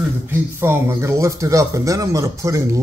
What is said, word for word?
through the pink foam. I'm going to lift it up, and then I'm going to put in